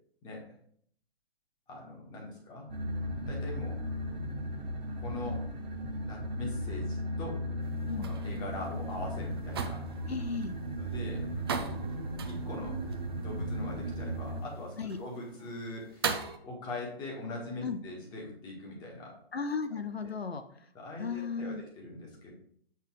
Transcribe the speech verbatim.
ね、あの、何ですか、大体もう、このメッセージとこの絵柄を合わせるみたいなので、いっこの動物のができちゃえば、あとはその動物を変えて同じメッセージで売っていくみたいなああ、なるほど。感じで、アイデア自体はできてるんですけ